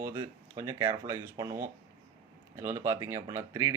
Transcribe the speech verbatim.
போது கொஞ்சம் கேர்ஃபுல்லாக யூஸ் பண்ணுவோம். இதில் வந்து பார்த்திங்க அப்படின்னா த்ரீ டி